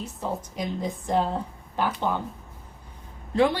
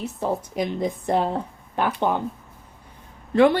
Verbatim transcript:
salt in this uh, bath bomb. Normally